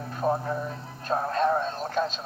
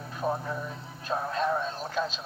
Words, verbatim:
fault and John O'Hara and all kinds of